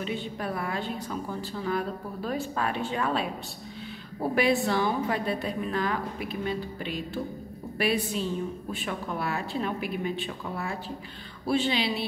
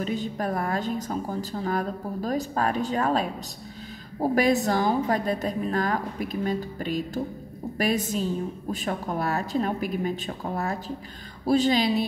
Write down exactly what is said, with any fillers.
de pelagem são condicionadas por dois pares de alelos. O Bzão vai determinar o pigmento preto, o Bzinho o chocolate, né, o pigmento chocolate, o gene